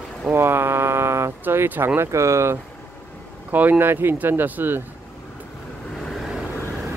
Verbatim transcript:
哇，这一场那个 COVID 十九 真的是